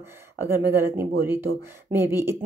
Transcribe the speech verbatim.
अगर मैं गलत नहीं बोल रही तो मे बी इतनी